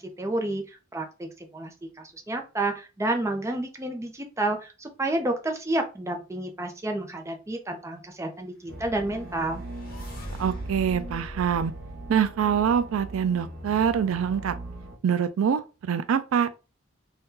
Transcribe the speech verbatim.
teori, praktik simulasi kasus nyata, dan magang di klinik digital supaya dokter siap mendampingi pasien menghadapi tantangan kesehatan digital dan mental. Oke, paham. Nah, kalau pelatihan dokter udah lengkap, menurutmu peran apa